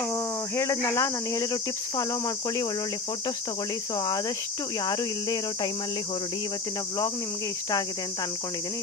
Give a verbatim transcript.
ಹೇಳಿದ್ನಲ್ಲ, ನಾನು ಹೇಳಿರೋ ಟಿಪ್ಸ್ ಫಾಲೋ ಮಾಡ್ಕೊಳ್ಳಿ, ಒಳ್ಳೊಳ್ಳೆ ಫೋಟೋಸ್ ತೊಗೊಳ್ಳಿ. ಸೊ ಆದಷ್ಟು ಯಾರೂ ಇಲ್ಲದೇ ಇರೋ ಟೈಮಲ್ಲಿ ಹೊರಡಿ. ಇವತ್ತಿನ ವ್ಲಾಗ್ ನಿಮಗೆ ಇಷ್ಟ ಆಗಿದೆ ಅಂತ ಅಂದ್ಕೊಂಡಿದ್ದೀನಿ.